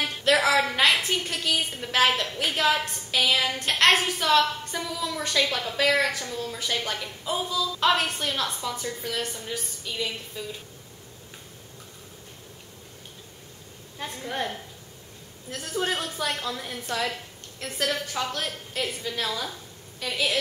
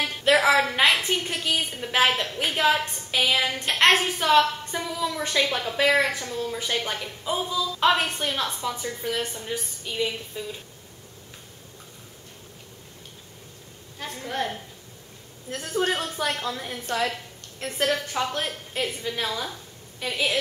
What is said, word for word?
There are nineteen cookies in the bag that we got, and as you saw, some of them were shaped like a bear and some of them were shaped like an oval. Obviously, I'm not sponsored for this. I'm just eating the food. That's mm. good. This is what it looks like on the inside. Instead of chocolate, it's vanilla, and it is